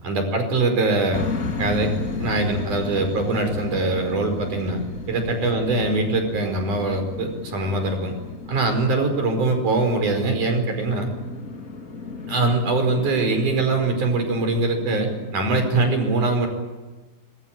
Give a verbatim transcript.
அந்த படத்துல இருக்கிற கதை நாயகன், அதாவது பிரபு நடிச்ச அந்த ரோல் பார்த்தீங்கன்னா, கிட்டத்தட்ட வந்து என் வீட்ல இருக்க எங்க அம்மாவுக்கு சமமா தான் இருக்கும். ஆனா, அந்த அளவுக்கு ரொம்பவே போக முடியாதுங்க. ஏன்னு கேட்டீங்கன்னா, அ அவர் வந்து எங்கெங்கெல்லாம் மிச்சம் பிடிக்க முடியுங்கிறதுக்கு நம்மளை தாண்டி மூணாவது மட்